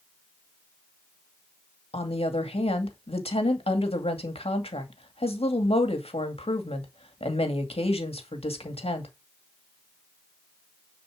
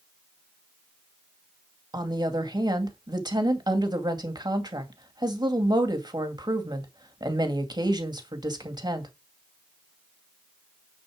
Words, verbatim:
On the other hand, the tenant under the renting contract has little motive for improvement and many occasions for discontent.